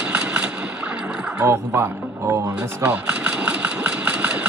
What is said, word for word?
Oh, không phải. Oh, let's go.